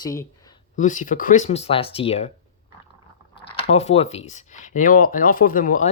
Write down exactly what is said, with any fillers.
see Lucy for Christmas last year. All four of these. And, they all, and all four of them were